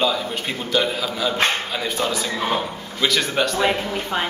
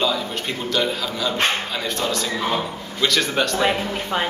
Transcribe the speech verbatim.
live, which people don't haven't heard before, and they've started singing along, which is the best Where thing. Where can we find